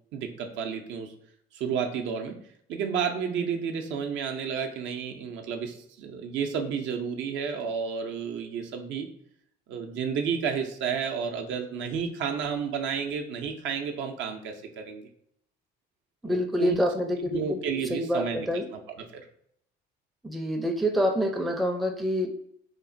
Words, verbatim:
दिक्कत वाली थी उस शुरुआती दौर में। लेकिन बाद में धीरे-धीरे समझ में आने लगा कि नहीं, मतलब इस ये सब भी ज़रूरी है और ये सब भी अ, ज़िंदगी का हिस्सा है, और अगर नहीं खाना हम बनाएँगे, नहीं खाएँगे तो हम काम कैसे करेंगे? बिल्कुल, तो ये उन तो आपने देखिए चीज़ों बिल्कुल के लिए भी सही बात समय बताई। निकालना पड़ा फिर। जी, देखिए तो आपने क मैं कहूँगा कि